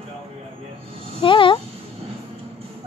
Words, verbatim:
Yeah.